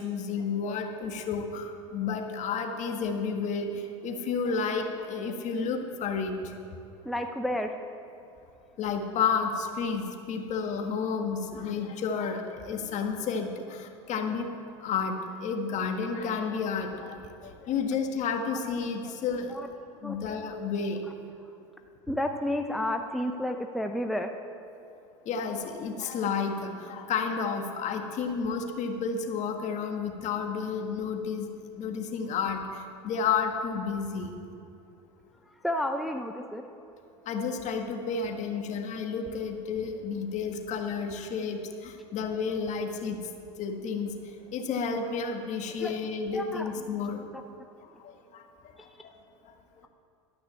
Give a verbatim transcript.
using what to show, but art is everywhere if you like, if you look for it. Like where? Like parks, streets, people, homes, nature, a sunset can be art, a garden can be art. You just have to see it uh, the way. That makes art seems like it's everywhere. Yes, it's like uh, kind of. I think most people walk around without uh, notice noticing art. They are too busy. So how do you notice it? I just try to pay attention. I look at uh, details, colors, shapes, the way lights hits the things. It's help me appreciate the things more.